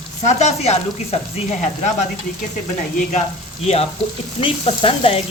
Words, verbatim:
सादा सी आलू की सब्ज़ी है, हैदराबादी तरीके से बनाइएगा, ये आपको इतनी पसंद आएगी।